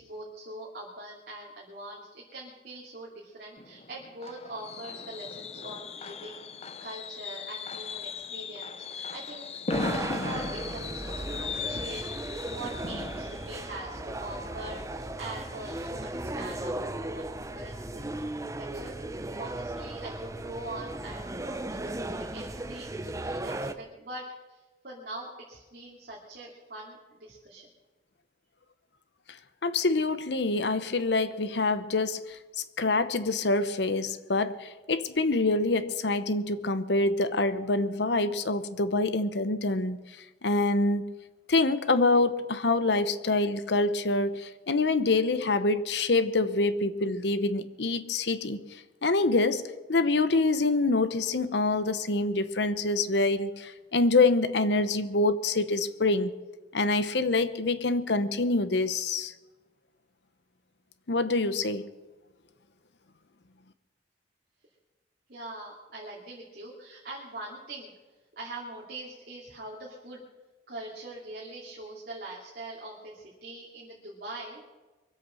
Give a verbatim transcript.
both so urban and advanced, it can feel so different. Yet both offers the lessons on living, culture, and human experience. I think talking about Athens uh, you know shape what aims it has to offer as a human stand up to the progress and imperfection. Honestly, I could go on and on exploring every uh, aspect, but for now, it's been such a fun discussion. Absolutely. I feel like we have just scratched the surface, but it's been really exciting to compare the urban vibes of Dubai and London and think about how lifestyle, culture, and even daily habits shape the way people live in each city. And I guess the beauty is in noticing all the same differences while enjoying the energy both cities bring. And I feel like we can continue this. What do you say? Yeah, I'll agree with you. And one thing I have noticed is how the food culture really shows the lifestyle of a city. In the Dubai,